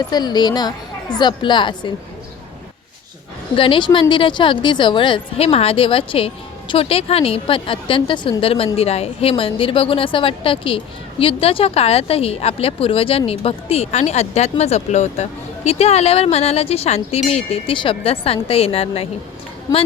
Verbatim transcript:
त्याचं लेणं जपलं असेल। गणेश मंदिराच्या अगदी जवळच हे महादेवाचे छोटेखानी पण अत्यंत सुंदर मंदिर आहे। हे मंदिर बघून असं वाटतं की युद्धाच्या काळातही आपल्या पूर्वजांनी भक्ती आणि अध्यात्म जपलं होतं। इथे आल्यावर मनाला जी शांती मिळते ती शब्दात सांगता येणार नाही।